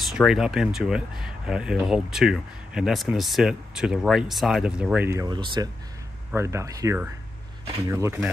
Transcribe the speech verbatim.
straight up into it, uh, it'll hold two, and that's going to sit to the right side of the radio. It'll sit right about here when you're looking at